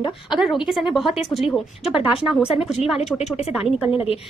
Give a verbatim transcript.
अगर रोगी के सर में बहुत तेज खुजली हो, जो बर्दाश्त ना हो, सर में खुजली वाले छोटे छोटे से दाने निकलने लगे,